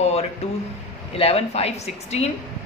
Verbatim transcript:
और to eleven five sixteen